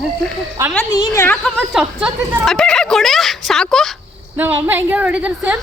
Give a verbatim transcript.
ಅಮ್ಮ ನೀನ್ ಯಾಕಮ್ಮ ಚೊಚ್ಚೊತ್ತಿದ್ದ ಕೊಡೆ ಸಾಕು ನಮ್ಮ ಅಮ್ಮ ಹೆಂಗೆ ನೋಡಿದ್ರೆ ಸೇಮ್